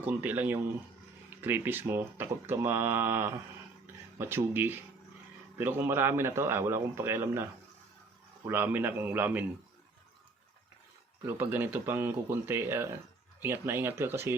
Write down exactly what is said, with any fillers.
kunti lang yung crayfish mo, takot ka ma matsugi. Pero kung marami na to, ah, wala akong pakialam na. Ulamin na kung ulamin. Pero pag ganito pang kukunti, uh, ingat na ingat ka kasi